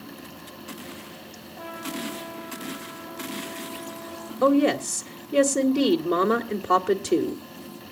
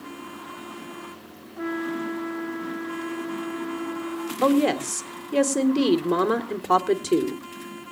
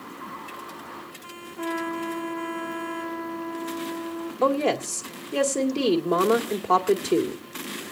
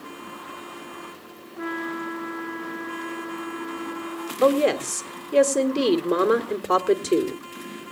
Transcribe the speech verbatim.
Oh yes, yes indeed, Mama and Papa too.